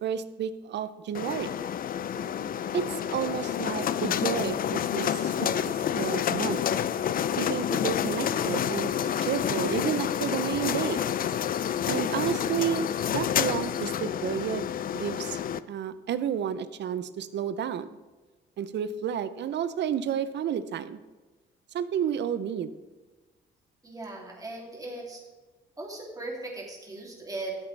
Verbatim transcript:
first week of January. It's almost like the joy outweighs the stress of the whole month. You feel more connected and cheerful even after the main day. And honestly, that long festive period gives uh, everyone a chance to slow down and to reflect and also enjoy family time. Something we all need. Yeah, and it's also perfect excuse to it